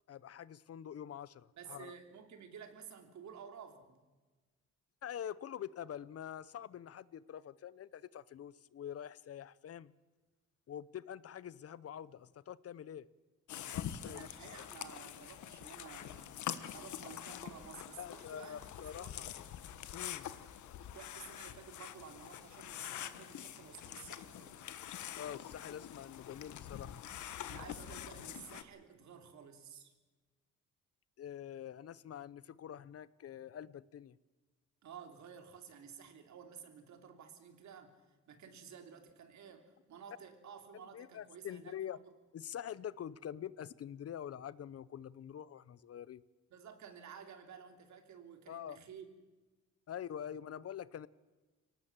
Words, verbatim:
ابقى حاجز فندق يوم عشرة. بس ممكن يجي لك مثلا قبول او رفض؟ آه كله بيتقبل، ما صعب ان حد يترفض، فاهم؟ انت هتدفع فلوس ورايح سايح، فاهم؟ وبتبقى انت حاجز ذهاب وعوده، اصل هتقعد تعمل ايه؟ اه الساحل اسمع انه جميل بصراحه. الساحل اتغير خالص. آه انا اسمع ان في كوره هناك آه قلب الدنيا. اه اتغير خالص، يعني الساحل الاول مثلا من ثلاث اربع سنين كده ما كانش زي دلوقتي، كان ايه مناطق اه في مناطق كانت كويسه هناك. الساحل ده كان بيبقى اسكندريه والعجمي، وكنا بنروح واحنا صغيرين. بالظبط كان العجمي بقى لو انت فاكر، وكان النخيل. ايوه ايوه ما انا بقول لك كان